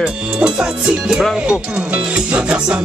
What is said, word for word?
Blanco.